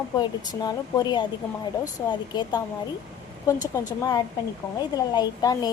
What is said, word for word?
போயிடுச்சுனாலும் பொரி அதிகமாகிடும். ஸோ அதுக்கேற்ற மாதிரி கொஞ்சம் கொஞ்சமாக ஆட் பண்ணிக்கோங்க. இதில் லைட்டாக நெய்